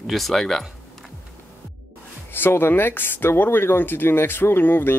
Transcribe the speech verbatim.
just like that. So the next, uh, what we're going to do next, we'll remove the